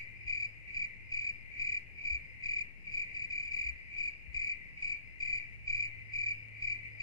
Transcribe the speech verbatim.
(no speech)